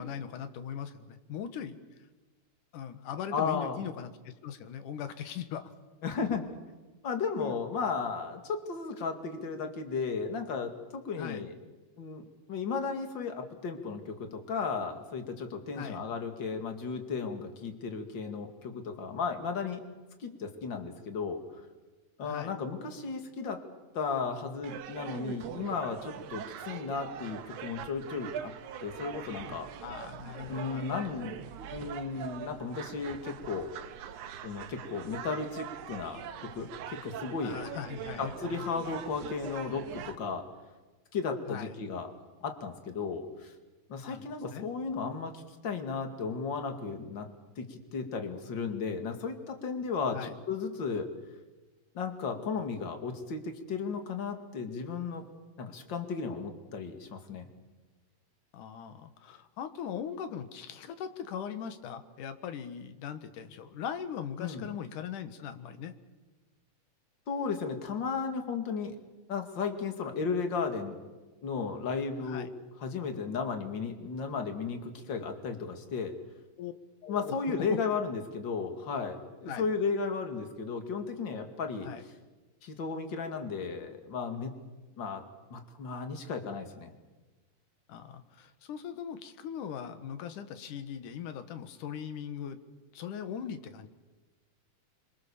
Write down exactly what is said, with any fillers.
はないのかなと思いますけどね。もうちょい、うん、暴れてもいいのいいのかなって気がしますけどね、音楽的には。ま、でも、まあ、ちょっとずつ変わってきてるだけで、なんか特はい。に、うん、ま、未だにそういうアップテンポの曲とか、そういったちょっとテンション上はい。がる系、ま、重低音が効いてる系の曲とか、まあ、未だに好きっちゃ好きなんですけど、ああ、なんかはい。昔好きだったはずなのに、今はちょっときついなっていう曲もちょいちょいあって、それこそなんか、うーん、なんうーん、なんか昔結構、その結構メタルチックな曲、結構すごいああ、はいはい。がっつりハードコア系のロックとか好きだった時期はい。があったんすけど、ま、あ最近なんかるんですね。そういうのあんま聞きたいなって思わなくなってきてたりもするんで、なんそういった点でははい。ちょっとずつ、なんか好みが落ち着いてきてるのかなって自分のなんか主観的には思ったりしますね。ああ。あとは音楽の聴き方って変わりました？やっぱり、なんて言ったらいいんでしょう、ライブは昔からもううん。行かれないんですね、あんまりね。そうですよね、たまにほんとに、あ、最近そのエルレガーデンのライブはい。を初めて生に見に生で見に行く機会があったりとかして、おま、そういう例外はあるんですけど、はい、はい。そういう例外はあるんですけど、基本的にはやっぱりはい。人混み嫌いなんで、まあ、めまあ、ま、たまにしか行かないすね。ああ、そうするともう聞くのは昔だったら シーディー で、今だったらもうストリーミング、それオンリーって感じ